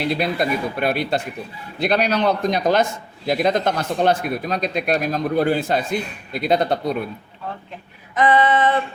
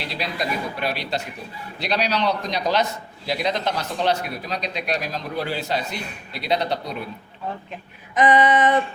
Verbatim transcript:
manajemen kan gitu, prioritas gitu. Jika memang waktunya kelas, ya kita tetap masuk kelas gitu. Cuma ketika memang berorganisasi, ya kita tetap turun. Oke. Okay. Uh...